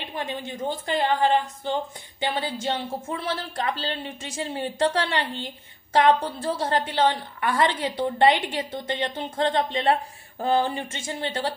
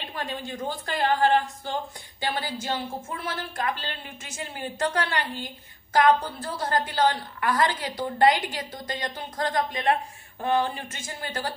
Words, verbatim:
मध्ये म्हणजे रोज काही आहार असतो त्यामध्ये जंक फूड मधून आपल्याला न्यूट्रिशन मिळतं का नाही, का आपण जो घरातील आहार घेतो डाएट घेतो त्याच्यातून खरंच आपल्याला न्यूट्रिशन मिळतं का